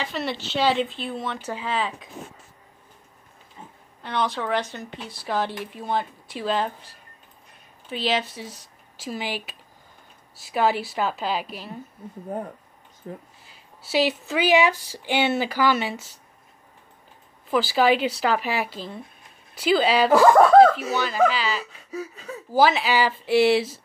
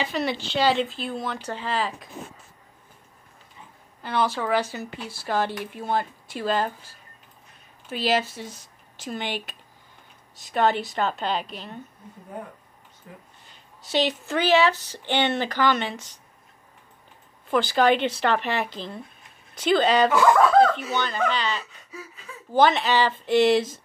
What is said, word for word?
F in the chat if you want to hack. And also rest in peace, Scotty, if you want two Fs. Three Fs is to make Scotty stop hacking. Look at that. Skip. Say three Fs in the comments for Scotty to stop hacking. Two Fs if you want to hack. One F is